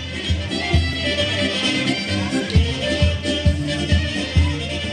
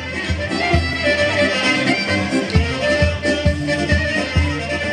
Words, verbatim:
(no speech)